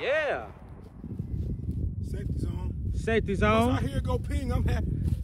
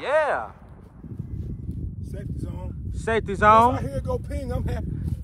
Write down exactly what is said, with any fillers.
Yeah. Safety zone. Safety zone. Once I hear go ping, I'm happy.